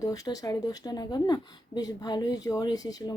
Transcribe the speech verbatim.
দশটা সাড়ে দশটা নাগাদ না বেশ ভালোই জ্বর এসেছিলো